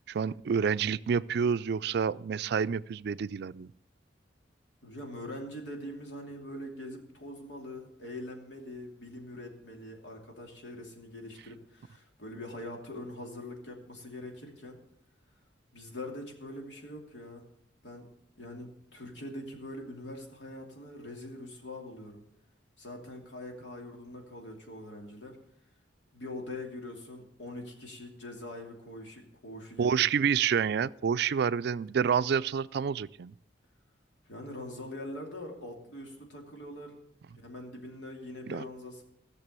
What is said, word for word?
Şu an öğrencilik mi yapıyoruz yoksa mesai mi yapıyoruz belli değil abi. Hocam öğrenci dediğimiz hani böyle gezip tozmalı, eğlenmeli, bilim üretmeli, arkadaş çevresini geliştirip böyle bir hayatı ön hazırlık yapması gerekirken bizlerde hiç böyle bir şey yok ya. Ben yani Türkiye'deki böyle üniversite hayatını rezil rüsva buluyorum. Zaten K Y K yurdunda kalıyor çoğu öğrenciler. Bir odaya giriyorsun on iki kişi cezaevi koğuşu, koğuşu gibi. Koğuş gibiyiz şu an ya. Koğuş gibi harbiden. Bir de ranza yapsalar tam olacak yani. Yani ranzalı yerler de var. Altlı üstlü takılıyorlar. Hemen dibinde yine bir Ya ranzası.